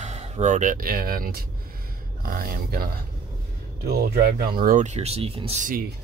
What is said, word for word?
wrote it, and I am gonna do a little drive down the road here so you can see